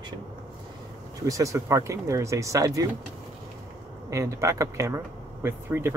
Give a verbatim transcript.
To assist with parking, there is a side view and a backup camera with three different